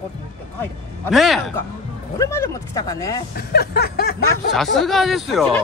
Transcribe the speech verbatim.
ねえ、これまで持ってきたかね。さすがですよ。